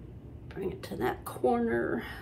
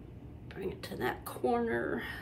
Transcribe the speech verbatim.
Bring it to that corner.